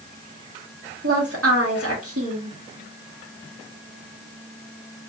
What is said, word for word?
Love's eyes are keen.